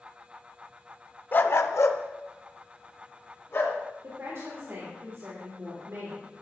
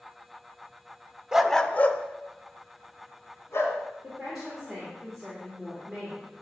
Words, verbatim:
The French have a saying concerning warm Maine.